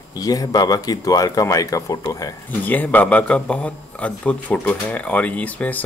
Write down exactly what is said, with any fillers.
यह बाबा की द्वारका माई का फोटो है। यह बाबा का बहुत अद्भुत फोटो है और इसमें